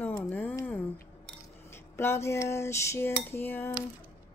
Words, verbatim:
이거는 플라델시아